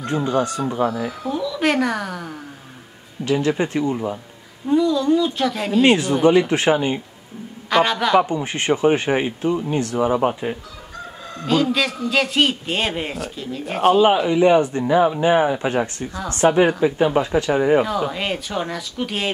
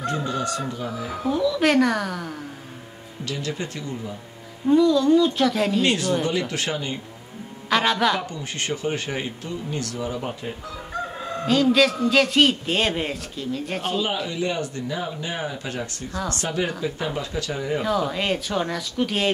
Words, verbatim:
Jundra sundrane. Ubena. Gengepeti ulvan. Nu, mucho tenis. Nizu, galitu shani. Papum și șohăreșa itu nizu arabate. Indecite eveskimi. Allah öyle yazdı. Ne ne yapacaksın? Sabret bekten başka çare yok. No, e, sonra scuti